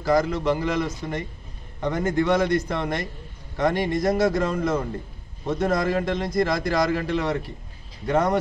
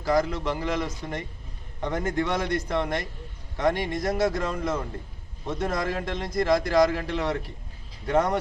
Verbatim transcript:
కార్లు బంగ్లాలు వస్తున్నాయి, అవన్నీ దివాలా తీస్తూ ఉన్నాయి. కానీ నిజంగా గ్రౌండ్లో ఉండి పొద్దున్న ఆరు గంటల నుంచి రాత్రి ఆరు గంటల వరకు గ్రామ